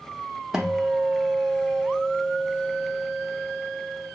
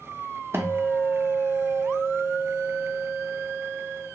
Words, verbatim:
(no speech)